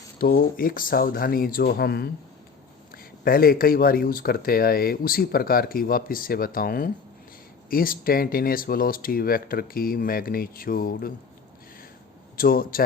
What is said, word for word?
तो एक सावधानी जो हम पहले कई बार यूज़ करते आए उसी प्रकार की वापस से बताऊं। इंस्टैंटेनियस वेलोसिटी वेक्टर की मैग्नीट्यूड जो